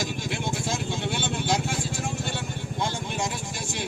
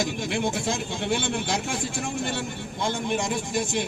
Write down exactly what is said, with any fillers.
మేము ఒకసారి ఒకవేళ మేము దరఖాస్తు ఇచ్చినా వాళ్ళని మీరు అరెస్ట్ చేసి